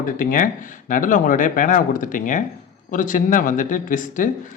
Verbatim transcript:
போட்டுட்டீங்க, நடுவில் உங்களுடைய பேனாவை கொடுத்துட்டீங்க. ஒரு சின்ன வந்துட்டு ட்விஸ்ட்டு